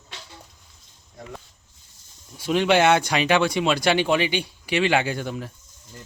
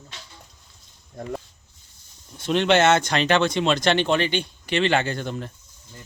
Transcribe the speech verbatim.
સુનિલભાઈ, આ છાંયટા પછી મરચાની ક્વોલિટી કેવી લાગે છે તમને?